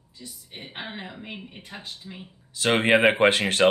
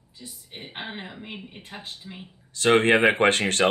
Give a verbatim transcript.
just, it, I don't know, it made, it touched me. So if you have that question yourself,